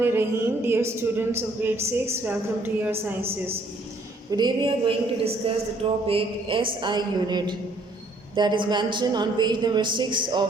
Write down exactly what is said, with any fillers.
Rahim, dear students of grade six, welcome to your sciences. Today we are going to discuss the topic S I unit that is mentioned on page number six of